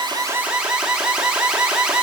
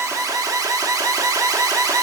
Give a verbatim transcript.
(no speech)